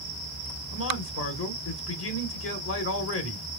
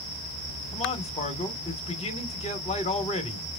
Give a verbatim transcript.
Come on, Spargo. It's beginning to get light already.